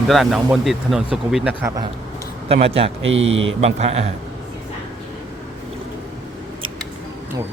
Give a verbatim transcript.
ตลาดหนองมนติดถนนสุขุมวิทนะครับอ่ะจะมาจากไอ้บางพระอ่ะ